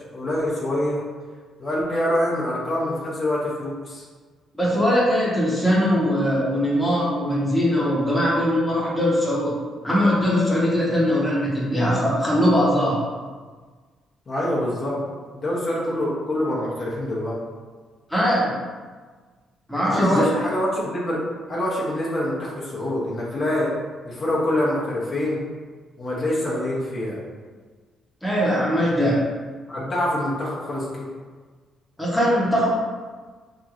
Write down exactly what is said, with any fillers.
قليل شويه، قال لي رايح من ارقام وفي نفس الوقت فلوس. بس ولا كان كريستيانو و- ونيمار وبنزيما والجماعه دول لما راحوا الدوري السعودي عملوا الدوري السعودي كده تنه ورنه كده يعني خ- خلوه بقى ظاهر. ايوه بالظبط، الدوري السعودي كله كله بقى محترفين دلوقتي. ايوه ما اعرفش حاجه ازاي. وحشه، حاجه وحشه بالنسبه حاجه وحشه بالنسبه للمنتخب السعودي، انك تلاقي الفرق كلها محترفين وما تلاقيش سعوديين فيها. ايوه يا عم ماشي ده. هتضعف المنتخب خالص كده. خلي المنتخب